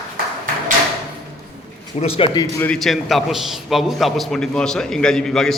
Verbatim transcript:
পুরস্কারটি তুলে দিচ্ছেন তাপস বাবু, তাপস পণ্ডিত মহাশয়, ইংরাজি বিভাগে